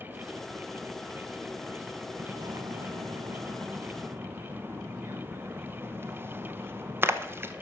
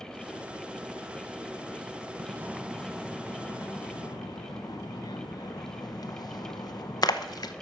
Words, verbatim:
(no speech)